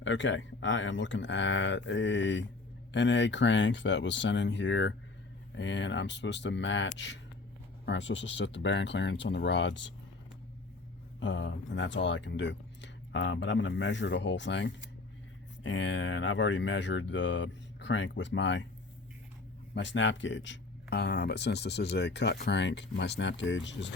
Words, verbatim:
Okay, I am looking at a N A crank that was sent in here, and I'm supposed to match, or I'm supposed to set the bearing clearance on the rods, uh, and that's all I can do. Um, but I'm going to measure the whole thing, and I've already measured the crank with my my snap gauge. Uh, but since this is a cut crank, my snap gauge is